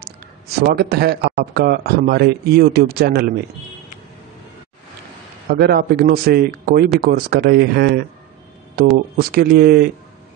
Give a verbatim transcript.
स्वागत है आपका हमारे यूट्यूब चैनल में। अगर आप इग्नो से कोई भी कोर्स कर रहे हैं तो उसके लिए